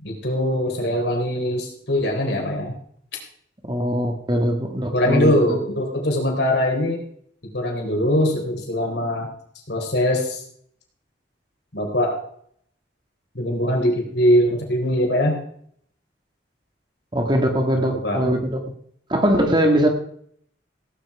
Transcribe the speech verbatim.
Itu sereal manis tuh jangan ya Pak ya. Oh, oke deh, Bu. Nggak Dikurangi kalau dulu gitu. untuk untuk sementara ini, dikurangi dulu se- selama proses Bapak penyembuhan di di rumah sakit ini ya Pak ya. Oke dok, oke dok. Itu Kalau Pak. gitu dok. Kapan dok saya bisa